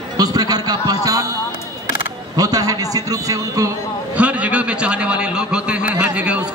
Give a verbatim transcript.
उस प्रकार का पहचान होता है। निश्चित रूप से उनको हर जगह में चाहने वाले लोग होते हैं, हर जगह